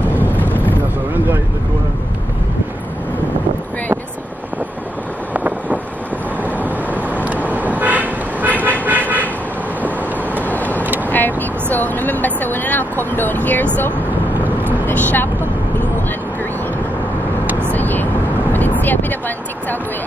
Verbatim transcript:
so in date, look what happened. Right, this one. Alright people, so remember say when I come down here, so the shop blue and green. So yeah, I did see a bit of on TikTok where